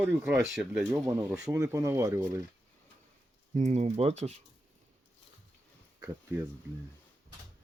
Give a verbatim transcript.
Говорю краще, бля, йобано, що вони понаварювали? Ну, бачиш? Капець, бля.